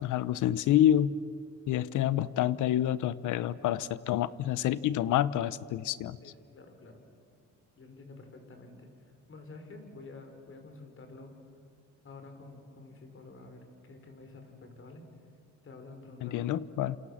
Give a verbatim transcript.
No es algo sencillo y debes tener bastante ayuda a tu alrededor para hacer, toma- hacer y tomar todas esas decisiones. Sí, claro, claro. Yo entiendo perfectamente. Bueno, ¿sabes qué? Voy a, voy a consultarlo ahora con, con mi psicóloga a ver qué, qué me dice al respecto, ¿vale? Te hablo dentro de un rato. ¿Entiendo? Vale.